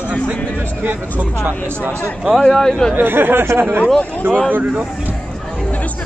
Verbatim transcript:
I think they just came to come chat this last. Oh yeah, you don't, don't, don't, don't, don't, don't, don't, don't, don't, don't,